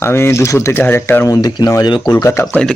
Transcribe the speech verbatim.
আমি দুশো থেকে হাজার টাকার মধ্যে কেনা হয়ে যাবে কলকাতা।